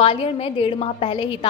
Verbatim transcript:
ग्वालियर में डेढ़ माह पहले ही